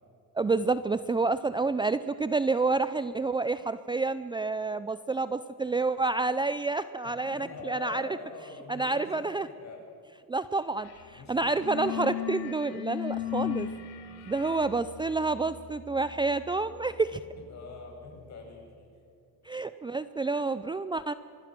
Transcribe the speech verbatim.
بالظبط. بس هو اصلا اول ما قالت له كده اللي هو راح اللي هو ايه حرفيا آه، بص لها بصت اللي هو عليا عليا انا كل- انا عارف انا عارف انا لا طبعا انا عارف انا الحركتين دول. لا لا لا خالص. ده هو بص لها بصت وحياة امك. اه انت عليكي. بس اللي هو برو